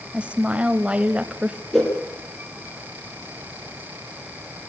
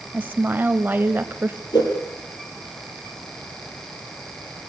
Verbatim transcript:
A smile lighted up her face.